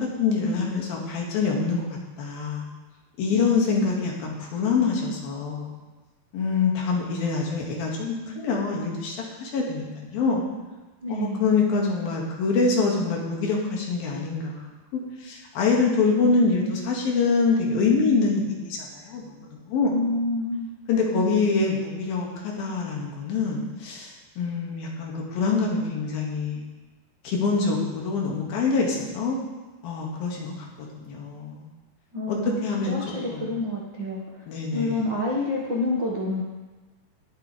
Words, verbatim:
똑같은 일을 하면서 발전이 없는 것 같다. 이런 생각이 약간 불안하셔서 음 다음 이제 나중에 애가 좀 크면 일도 시작하셔야 되니깐요. 어 네. 그러니까 정말 그래서 정말 무기력하신 게 아닌가. 그 아이를 돌보는 일도 사실은 되게 의미 있는 일이잖아요 너무너무. 음. 근데 거기에 '무기력하다.'라는 거는 음 약간 그 불안감이 굉장히 기본적으로 너무 깔려 있어서 어 그러신 것 같거든요. 어 어떻게 하면 진짜 확실히 조금 그런 것 같아요. 물론 네네. 아이를 보는 거 너무